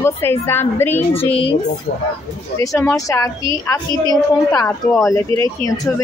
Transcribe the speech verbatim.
Vocês da Brindis. Deixa eu mostrar aqui. Aqui tem um contato, olha, direitinho. Deixa eu ver.